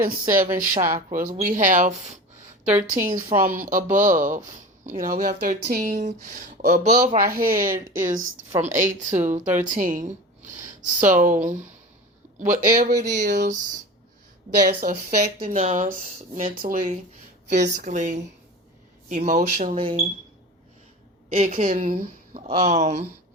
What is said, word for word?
and seven chakras. We have thirteen from above. You know, we have thirteen above our head is from eight to thirteen. So whatever it is that's affecting us mentally, physically, emotionally, it can um